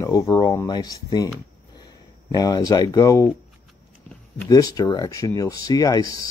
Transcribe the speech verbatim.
An overall nice theme. Now as I go this direction, you'll see I